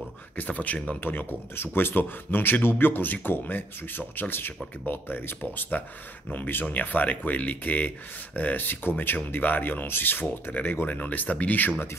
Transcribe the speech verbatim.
che sta facendo Antonio Conte. Su questo non c'è dubbio, così come sui social, se c'è qualche botta e risposta, non bisogna fare quelli che, eh, siccome c'è un divario, non si sfotte. Le regole non le stabilisce una tifo